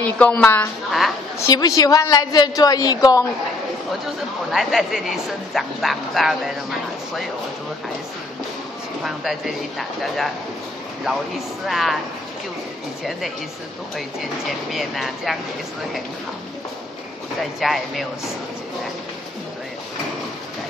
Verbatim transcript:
义工吗？啊，喜不喜欢来这做义工？我就是本来在这里生长长大的嘛，所以我就还是喜欢在这里打大家老医师啊，就以前的医师都会见见面啊，这样也是很好。我在家也没有事，现在，所以我就在